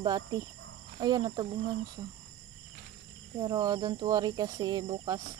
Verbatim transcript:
bati. Ayan, natabungan siya. Pero don't worry kasi bukas